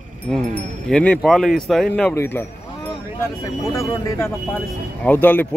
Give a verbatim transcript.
ఎన్ని పాలు ఇస్తాయి? అప్పుడు ఇట్లా అవతల